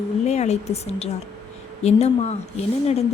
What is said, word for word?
உள்ளே அழைத்து சென்றார். என்னம்மா, என்ன நடந்தது